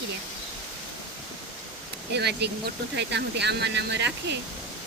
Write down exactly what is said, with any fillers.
એવા ચીક મોટું થાય ત્યાં સુધી આમાં આમાં રાખે